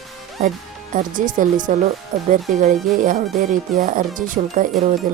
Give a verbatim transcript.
ಅರ್ಜಿ ಸಲ್ಲಿಸಲು ಅಭ್ಯರ್ಥಿಗಳಿಗೆ ಯಾವುದೇ ರೀತಿಯ ಅರ್ಜಿ ಶುಲ್ಕ ಇರುವುದಿಲ್ಲ.